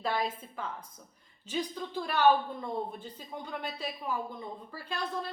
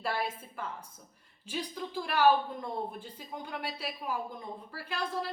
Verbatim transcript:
dar esse passo, de estruturar algo novo, de se comprometer com algo novo, porque a zona